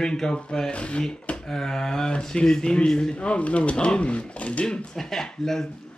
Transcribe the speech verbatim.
drink up uh, uh, sixteen. Oh no, we didn't. We didn't. Last